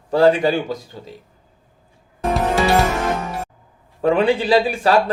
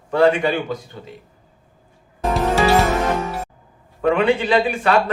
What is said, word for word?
पदाधिकारी उपस्थित होते. परभणी जिल्ह्यातील सात